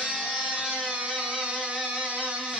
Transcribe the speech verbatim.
(no speech)